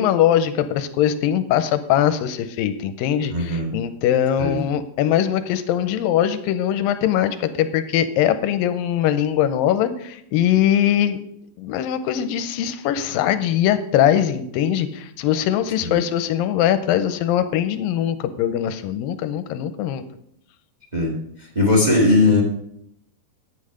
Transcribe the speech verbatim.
uma lógica para as coisas, tem um passo a passo a ser feito, entende? Uhum. Sim. Então, é mais uma questão de lógica e não de matemática, até porque é aprender uma língua nova e mais uma coisa de se esforçar, de ir atrás, entende? Se você não se esforça, se Sim. você não vai atrás, você não aprende nunca programação, nunca, nunca, nunca, nunca. Sim. E você, e